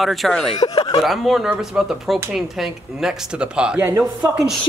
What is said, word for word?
or Charlie. But I'm more nervous about the propane tank next to the pot. Yeah, no fucking shit.